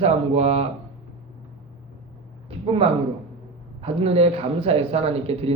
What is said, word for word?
감사함과 기쁜 마음으로 받은 은혜에 감사해서 하나님께 드리는